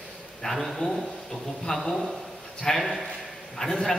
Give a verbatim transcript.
나누고 또 곱하고 잘 아는 사람